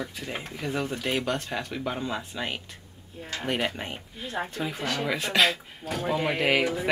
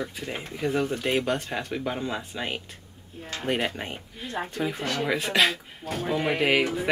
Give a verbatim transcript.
today because it was a day bus pass. We bought them last night. Yeah. Late at night. twenty-four hours. Like one more, one more day. day.